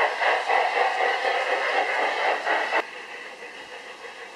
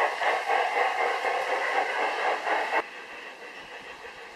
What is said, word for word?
(no speech)